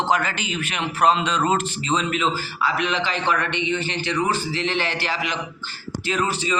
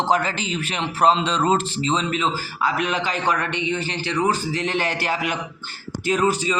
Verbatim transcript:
Quadratic equation from the roots given below. आपल्याला काही quadratic इक्वेशनचे रूट्स दिलेले आहेत, ते आपल्याला ते रूट्स घेऊन